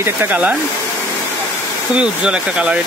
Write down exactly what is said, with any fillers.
এটা একটা কালার, খুবই উজ্জ্বল একটা কালার।